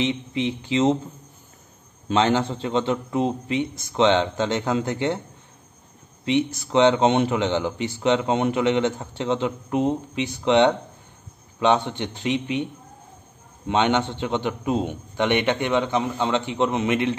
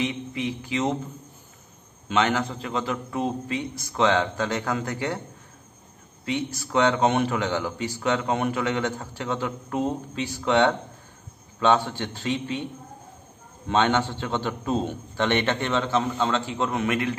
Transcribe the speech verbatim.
P cube minus হচ্ছে কত two P square, তাহলে এখান থেকে পি স্কোয়ার কমন চলে গেল, পি স্কোয়ার কমন চলে গেলে থাকছে কত টু পি স্কোয়ার প্লাস হচ্ছে থ্রি পি মাইনাস হচ্ছে কত টু, তাহলে এটাকে এবার আমরা কি করবো মিডিল